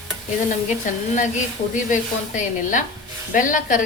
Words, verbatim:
ಇದು ನಮಗೆ ಚೆನ್ನಾಗಿ ಕುದಿಬೇಕು ಅಂತ ಏನಿಲ್ಲ. ಬೆಲ್ಲ ಕರಗಿ